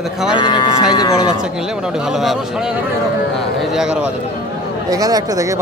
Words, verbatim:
খামারের জন্য একটু সাইজে বড় বাচ্চা কিনলে মোটামুটি ভালো হয়। হ্যাঁ এই যে এগারো বাজে এখানে একটা দেখে